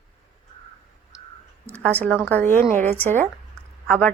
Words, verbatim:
কাঁচা লঙ্কা দিয়ে নেড়ে চেড়ে আবার